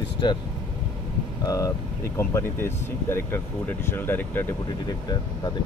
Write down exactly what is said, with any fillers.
mister এই কোম্পানিতে এসেছি, director food, additional director, deputy director, তাদের